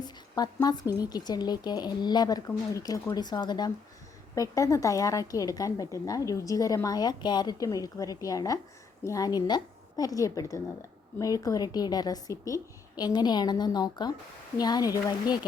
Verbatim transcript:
Padmas mini കിച്ചണിലേക്ക് എല്ലാവർക്കും ഒരിക്കൽ കൂടി സ്വാഗതം. പെട്ടെന്ന് തയ്യാറാക്കി എടുക്കാൻ പറ്റുന്ന രുചികരമായ ക്യാരറ്റ് മെഴുക്ക് പുരട്ടിയാണ് ഞാനിന്ന് പരിചയപ്പെടുത്തുന്നത്. മെഴുക്ക് പുരട്ടിയുടെ റെസിപ്പി എങ്ങനെയാണെന്ന് നോക്കാം. ഞാനൊരു വലിയ